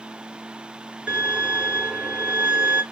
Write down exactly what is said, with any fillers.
(no speech)